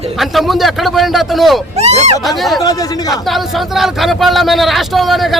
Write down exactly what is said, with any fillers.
అంత ముందు ఎక్కడ పోయిండు అతను? పద్నాలుగు సంవత్సరాలు కనపడలే మన రాష్ట్రంలోనే